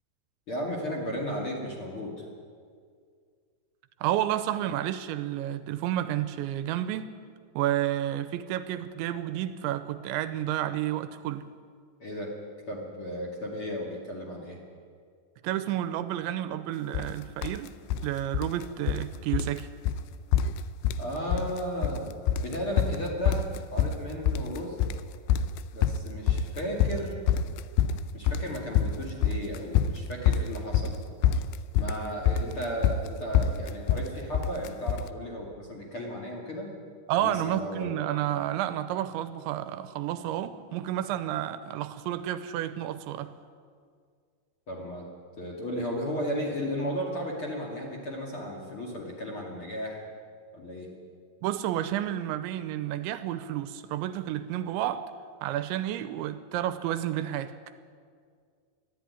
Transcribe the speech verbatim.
يا عم فينك؟ برن عليك مش موجود. اه والله يا صاحبي، معلش التليفون ما كانش جنبي، وفي كتاب كده كنت جايبه جديد فكنت قاعد مضيع عليه وقت كله. ايه ده؟ كتاب كتاب ايه او بيتكلم عن ايه؟ كتاب اسمه الأب الغني والأب الفقير لروبرت كيوساكي. اه، بتاع انا الكتاب ده قريت منه جزء بس مش فاكر. مش فاكر ما كملتوش ليه او مش فاكر ايه اللي حصل. ما انت انت يعني قريت فيه حبه، يعني تعرف تقول لي هو مثلا بيتكلم عن ايه وكده؟ ولا اه انا لسه ممكن هتقراه؟ انا لا انا اعتبر خلاص بخ- خلصه اهو. ممكن مثلا الخصه لك كده في شويه نقط صغيره. طب ما ت- تقول لي هو هو يعني الموضوع بتاعه بيتكلم عن ايه؟ يعني بيتكلم مثلا عن الفلوس ولا بيتكلم عن النجاح ولا ايه؟ بص، هو شامل ما بين النجاح والفلوس، رابط لك الاتنين ببعض علشان ايه وتعرف توازن بين حياتك.